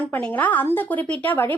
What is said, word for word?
பண்ணிங்கன்னா அந்த குறிப்பிட்ட வழி